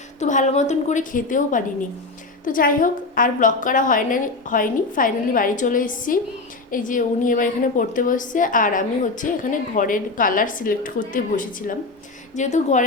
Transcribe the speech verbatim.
তো ভালো মতন করে খেতেও পারিনি। তো যাই হোক, আর ব্লগ করা হয় না হয়নি ফাইনালি বাড়ি চলে এসেছি। এই যে উনি এবার এখানে পড়তে বসছে, আর আমি হচ্ছে এখানে ঘরের কালার সিলেক্ট করতে বসেছিলাম। যেহেতু ঘরে